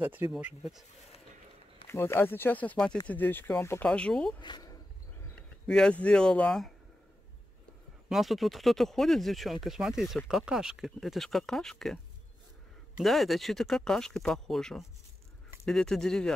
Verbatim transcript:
За три, может быть. Вот, а сейчас я, смотрите, девочки, вам покажу. Я сделала... У нас тут вот кто-то ходит, девчонки, смотрите, вот какашки. Это ж какашки. Да, это чьи-то какашки, похоже. Или это деревянные.